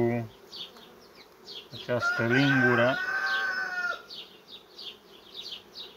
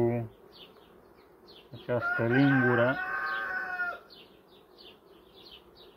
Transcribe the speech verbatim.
această lingură